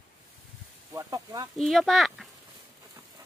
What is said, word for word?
Buat tok, Mak. Iya, Pak.